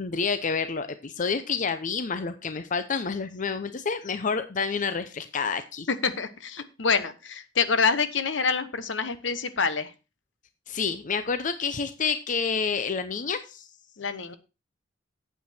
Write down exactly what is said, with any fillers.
Tendría que ver los episodios que ya vi, más los que me faltan, más los nuevos. Entonces, mejor dame una refrescada aquí. Bueno, ¿te acordás de quiénes eran los personajes principales? Sí, me acuerdo que es este que... La niña. La niña.